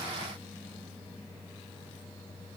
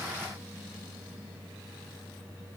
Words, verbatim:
(no speech)